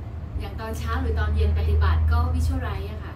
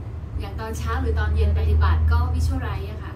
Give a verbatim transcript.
อย่างตอนเช้าหรือตอนเย็นปฏิบัติก็วิชวลไรท์อะค่ะ